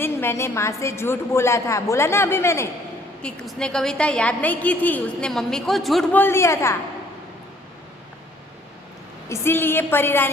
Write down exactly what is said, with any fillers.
दिन मैंने माँ से झूठ बोला था, बोला ना अभी मैंने कि उसने कविता याद नहीं की थी, उसने मम्मी को झूठ बोल दिया था, इसीलिए परी रानी